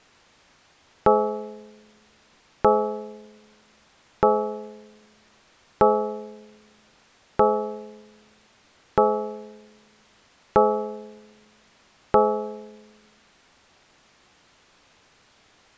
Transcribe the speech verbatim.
(no speech)